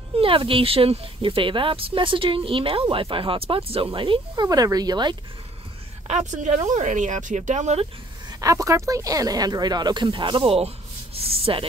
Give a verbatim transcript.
navigation, your fave apps, messaging, email, Wi-Fi hotspots, zone lighting, or whatever you like, apps in general, or any apps you have downloaded, Apple CarPlay, and Android Auto compatible settings.